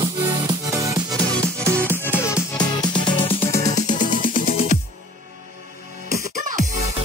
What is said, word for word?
(no speech)